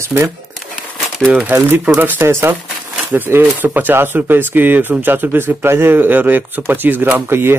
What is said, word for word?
इसमें तो healthy products हैं सब। एक सौ पचास रुपए इसकी, एक सौ उनचास रुपए इसकी प्राइस है और एक सौ पच्चीस ग्राम का ये